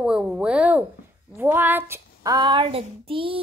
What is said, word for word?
Well, what are these?